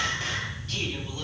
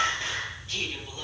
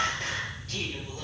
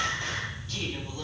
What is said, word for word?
Heated below.